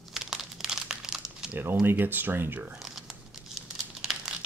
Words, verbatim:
It only gets stranger.